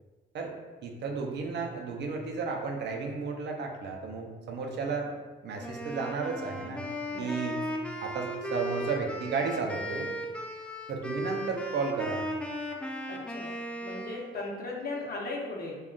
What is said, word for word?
तर इथं दोघींना दोघींवरती जर आपण ड्रायव्हिंग मोडला टाकला, तर मग समोरच्याला मेसेज तर जाणारच आहे ना, की आता समोरचा व्यक्ती गाडी चालवतोय, तर तुम्ही नंतर कॉल करा. अच्छा. म्हणजे तंत्रज्ञान आलंय पुढे.